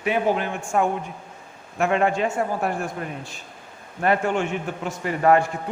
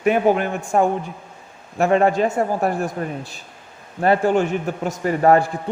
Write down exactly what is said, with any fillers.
tenha problema de saúde. Na verdade, essa é a vontade de Deus para a gente. Não é a teologia da prosperidade, que